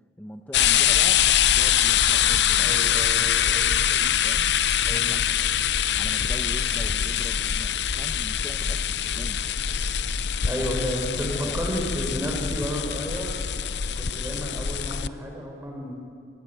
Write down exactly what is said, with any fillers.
المنطقة عندنا بقى على ما الجو يهدى ويبرد فاهم المشكلة متبقاش تكون. ايوه انت بتفكرني بنفسي وانا صغير، كنت دايما اول ما اعمل حاجة اقوم